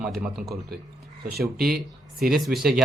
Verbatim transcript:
माध्यमातून करतोय. सो शेवटी सिरियस विषय घ्या.